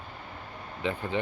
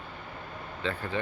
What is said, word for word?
দেখা যাক